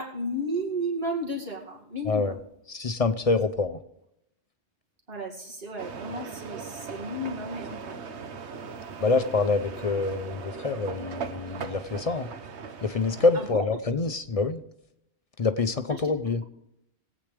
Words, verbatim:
minimum deux heures. Hein, minimum. Ah ouais, si c'est un petit aéroport. Voilà, si c'est ouais, vraiment c'est le minimum. Bah là, je parlais avec euh, mon frère, euh, il a fait ça. Hein. Il a fait une escale ah pour bon aller à Nice. Bah oui. Il a payé cinquante euros le billet.